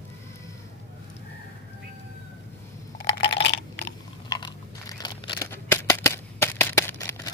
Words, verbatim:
(no speech)